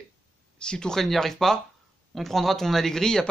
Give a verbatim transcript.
si Tourelle n'y arrive pas, on prendra ton Allegri. Y a pas